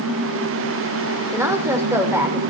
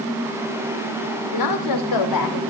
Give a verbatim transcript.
Now let's go back.